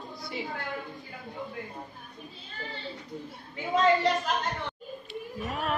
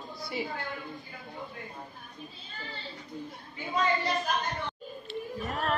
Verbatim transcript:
Si. May wireless ang ano. Yeah.